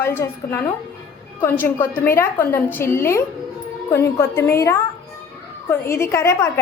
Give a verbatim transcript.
Boil చేసుకున్నాను. కొంచెం కొత్తిమీర, కొంచెం చిల్లీ, కొంచెం కొత్తిమీర, ఇది కరివేపాకు